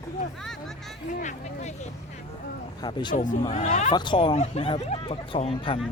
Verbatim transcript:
พาไปชมฟักทองนะครับฟักทองพันธุ์